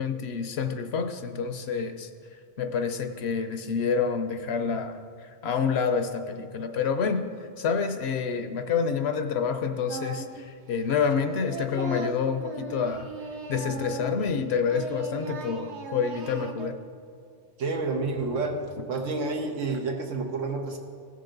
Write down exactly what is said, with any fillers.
twentieth Century Fox, entonces me parece que decidieron dejarla a un lado esta película. Pero bueno, ¿sabes? Eh, me acaban de llamar del trabajo, entonces eh, nuevamente este juego me ayudó un poquito a desestresarme y te agradezco bastante por, por invitarme a jugar. Chévere, amigo, igual. Más bien ahí, eh, ya que se me ocurren otras